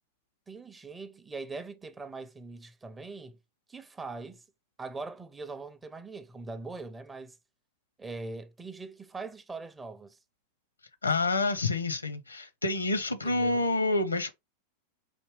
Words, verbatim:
Tem gente, e aí deve ter pra mais sem Mythic também, que faz. Agora por Guias of War não tem mais ninguém, que a comunidade morreu, né? Mas é, tem gente que faz histórias novas, Ah, sim, sim. Tem isso entendeu? pro. Mas